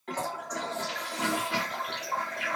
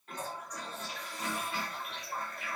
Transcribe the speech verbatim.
(no speech)